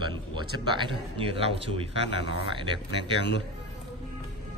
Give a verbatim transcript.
bẩn của chất bãi thôi, như lau chùi phát là nó lại đẹp len keng luôn.